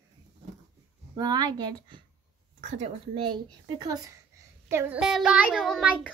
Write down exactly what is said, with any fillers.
Well, I did, because it was me. Because there was a Belly spider on my